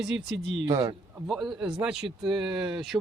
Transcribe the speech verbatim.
Ці діють. Так. Значить, щоб